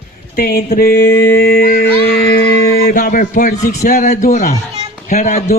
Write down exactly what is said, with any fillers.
Tem three. Number forty-six, Herradura. Herradura.